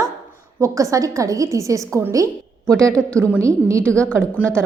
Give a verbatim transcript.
ఒక్కసారి కడిగి తీసేసుకోండి. పొటాటో తురుముని నీటుగా కడుక్కున్న తర్వాత